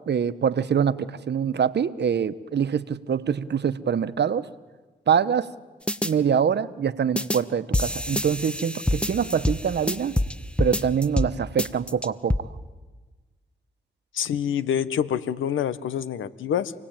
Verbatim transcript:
eh, por decir una aplicación, un Rappi, eh, eliges tus productos incluso de supermercados, pagas, media hora, ya están en tu puerta de tu casa. Entonces siento que sí nos facilitan la vida, pero también nos las afectan poco a poco. Sí, de hecho, por ejemplo, una de las cosas negativas